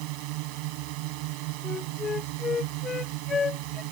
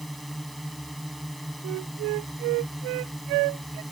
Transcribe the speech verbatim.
(no speech)